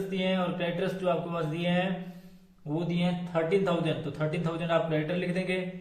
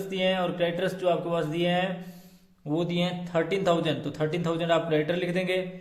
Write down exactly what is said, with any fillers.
दिए हैं और क्रेडिटर्स जो आपके पास दिए हैं वो दिए हैं थर्टीन थाउजेंड, तो थर्टीन थाउजेंड आप क्रेडिटर लिख देंगे।